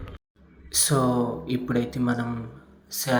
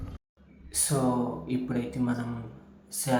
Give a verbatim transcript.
so, ఇప్పుడైతే మనం శా